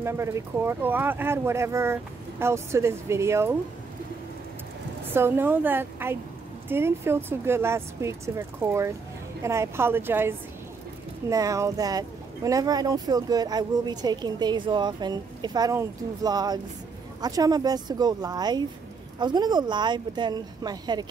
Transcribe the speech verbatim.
Remember to record, or I'll add whatever else to this video. So know that I didn't feel too good last week to record, and I apologize now that whenever I don't feel good, I will be taking days off, and if I don't do vlogs, I'll try my best to go live. I was gonna go live, but then my headache